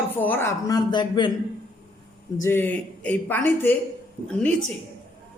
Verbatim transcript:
পর আপনার দেখবেন যে এই পানিতে নিচে